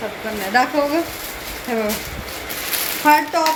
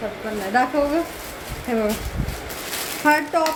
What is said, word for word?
पटकन नाही दाखव ग. हा टॉप